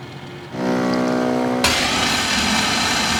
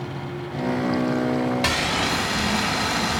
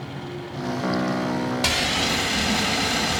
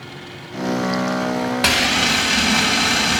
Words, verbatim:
(no speech)